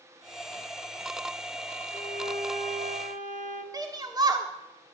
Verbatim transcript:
Leave me alone!